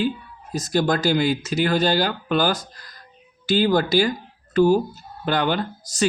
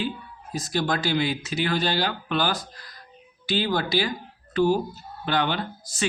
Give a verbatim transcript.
इसके बटे में थ्री हो जाएगा प्लस टी बटे टू बराबर सिक्स।